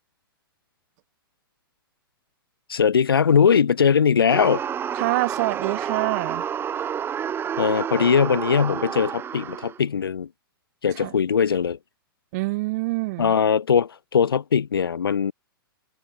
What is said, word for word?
สวัสดีครับคุณอุ้ยมาเจอกันอีกแล้วค่ะสวัสดีค่ะเอ่อพอดีว่าวันนี้ผมไปเจอท็อปิกมาท็อปิกหนึ่งอยากจะคุยค่ะด้วยจังเลยอืเอ่อมตัวตัวท็อปิกเนี่ยมัน